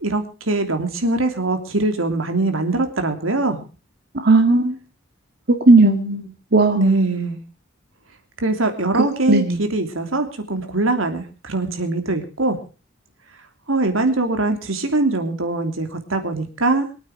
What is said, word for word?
이렇게 명칭을 해서 길을 좀 많이 만들었더라고요. 아 그렇군요. 와. 네. 그래서 여러 그 개의 네네. 길이 있어서 쪼끔 골라가는 그런 재미도 있고 어 일반적으로 한 두 시간 정도 인제 걷다 보니까